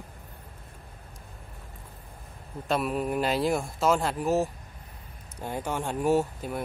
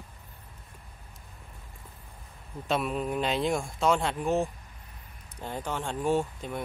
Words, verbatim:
Tầm này như là to hạt ngô. Đấy, to hạt ngô thì mình